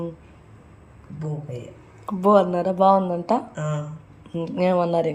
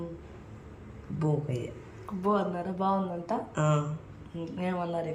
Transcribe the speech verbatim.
అబ్బో అన్నారా? బాగుందంట ఏమన్నారు?